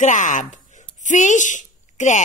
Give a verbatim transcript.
crab. Fish, crab.